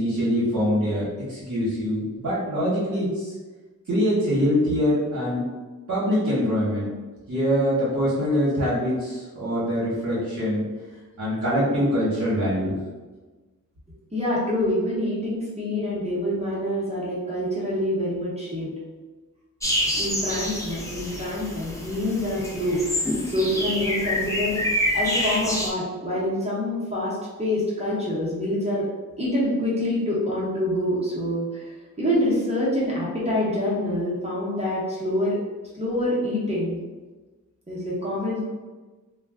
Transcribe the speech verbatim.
initially found uh, exclusive, but logically it creates a healthier and public environment. Here, the personal health habits or the reflection and collective cultural values. Yeah, true. Even eating speed and table manners are like culturally very much shaped. In France, ne- in France, like meals are slow, social and even considered as a form of art. While in some fast-paced cultures, meals are eaten quickly to on to go. So, even research in Appetite Journal found that slower slower eating is like common